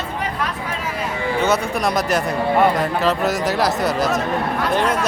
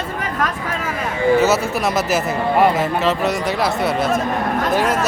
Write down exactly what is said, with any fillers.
যোগাযোগ তো নাম্বার দেওয়া থাকবে, কারো প্রয়োজন থাকলে আসতে পারবে। আচ্ছা,